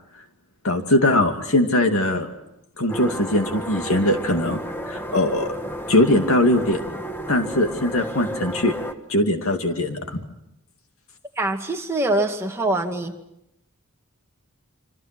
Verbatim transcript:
导致到现在的工作时间从以前的可能呃九点到六点，但是现在换成去九点到九点了。对啊，其实有的时候啊，你